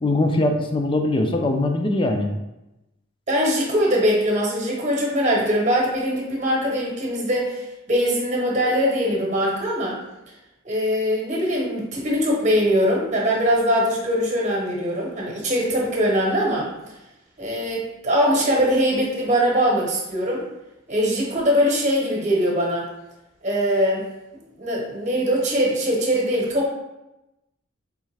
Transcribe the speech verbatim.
uygun fiyatlısını bulabiliyorsak alınabilir yani. Ben Jiko'yu da bekliyorum aslında. Jiko'yu çok merak ediyorum. Belki bilindik bir marka değil, ülkemizde benzinli modellere de yeni bir marka ama e, ne bileyim tipini çok beğeniyorum. Yani ben biraz daha dış görünüşe önem veriyorum. Hani içerik tabii ki önemli ama e, almışken böyle heybetli bir araba almak istiyorum. E, Jiko da böyle şey gibi geliyor bana. E, ne- neydi o? Çeri, şey, çeri değil. Top